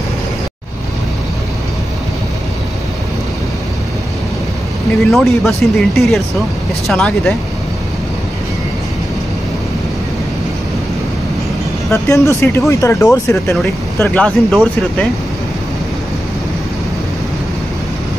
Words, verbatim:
ನೀವು ಇಲ್ಲಿ ನೋಡಿ, ಈ ಬಸ್ಸಿಂದು ಇಂಟೀರಿಯರ್ಸು ಎಷ್ಟು ಚೆನ್ನಾಗಿದೆ. ಪ್ರತಿಯೊಂದು ಸೀಟಿಗೂ ಈ ಥರ ಡೋರ್ಸ್ ಇರುತ್ತೆ ನೋಡಿ, ಈ ಥರ ಗ್ಲಾಸಿನ ಡೋರ್ಸ್ ಇರುತ್ತೆ.